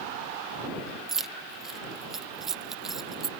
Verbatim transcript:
(no speech)